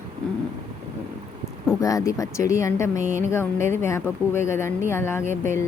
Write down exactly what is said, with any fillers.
ఉగాది పచ్చడి అంటే మెయిన్గా ఉండేది వేప పువ్వే కదండి. అలాగే బెల్లం